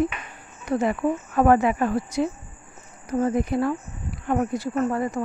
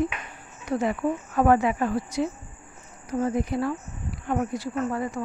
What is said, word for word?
তো দেখো আবার দেখা হচ্ছে, তোমরা দেখে নাও, আবার কিছুক্ষণ বাদে তোমার